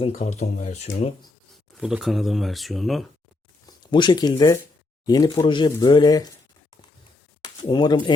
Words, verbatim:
Karton versiyonu. Bu da kanadın versiyonu. Bu şekilde yeni proje böyle. Umarım